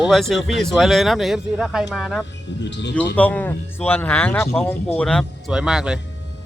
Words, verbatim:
โอ้ไปเซลฟี่สวยเลยนะครับใน เอฟ ซี ถ้าใครมานะครับอยู่ตรงส่วนหางนะครับขององค์ปู่นะครับสวยมากเลย